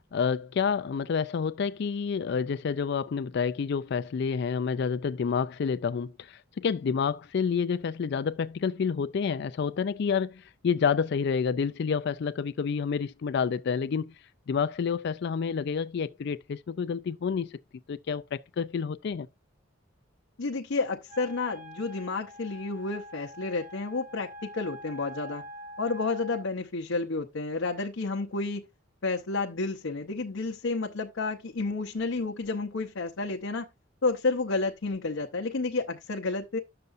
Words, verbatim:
अ, क्या मतलब ऐसा होता है कि अ, जैसे जब आपने बताया कि जो फ़ैसले हैं मैं ज़्यादातर दिमाग से लेता हूँ। तो क्या दिमाग से लिए गए फ़ैसले ज़्यादा प्रैक्टिकल फ़ील होते हैं? ऐसा होता है ना कि यार ये ज़्यादा सही रहेगा, दिल से लिया हुआ फ़ैसला कभी-कभी हमें रिस्क में डाल देता है, लेकिन दिमाग से लिया हुआ फ़ैसला हमें लगेगा कि एक्यूरेट है, इसमें कोई गलती हो नहीं सकती। तो क्या वो प्रैक्टिकल फ़ील होते हैं? जी देखिए, अक्सर ना जो दिमाग से लिए हुए फ़ैसले रहते हैं वो प्रैक्टिकल होते हैं बहुत ज़्यादा और बहुत ज़्यादा बेनिफिशियल भी होते हैं। रादर कि हम कोई फ़ैसला दिल से लें। देखिए दिल से मतलब का कि इमोशनली होके जब हम कोई फ़ैसला लेते हैं ना, तो अक्सर वो गलत ही निकल जाता है। लेकिन देखिए अक्सर गलत